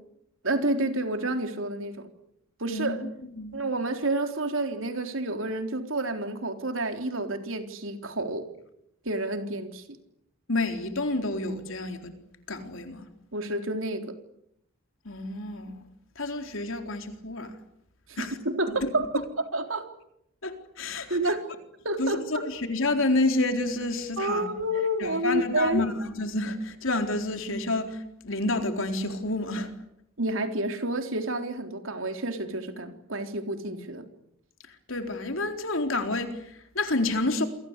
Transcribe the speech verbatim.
呃，对对对，我知道你说的那种，不是。嗯，那我们学生宿舍里那个是有个人就坐在门口，坐在一楼的电梯口，给人摁电梯。每一栋都有这样一个岗位吗？不是，就那个。哦，他是学校关系户啊。不是说学校的那些就是食堂舀饭的大妈，就是基本上都是学校领导的关系户嘛。你还别说，学校里很多岗位确实就是干关系户进去的。对吧？一般这种岗位那很抢手